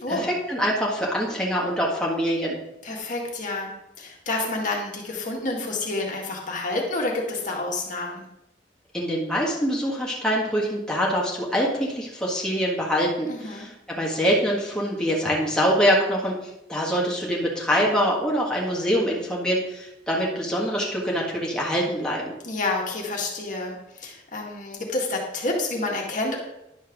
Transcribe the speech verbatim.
Oh, Perfekt dann einfach für Anfänger und auch Familien. perfekt, ja. Darf man dann die gefundenen Fossilien einfach behalten oder gibt es da Ausnahmen? In den meisten Besuchersteinbrüchen, da darfst du alltägliche Fossilien behalten. Mhm. Ja, bei seltenen Funden wie jetzt einem Saurierknochen, da solltest du den Betreiber oder auch ein Museum informieren, damit besondere Stücke natürlich erhalten bleiben. Ja, okay, verstehe. Ähm, gibt es da Tipps, wie man erkennt